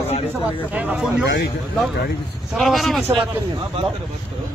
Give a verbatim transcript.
गाड़ी से बात करेंगे।